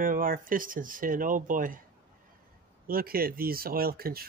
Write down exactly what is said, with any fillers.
Of our pistons, and oh boy, look at these oil control